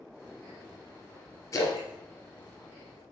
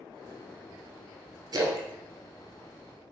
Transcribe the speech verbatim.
(no speech)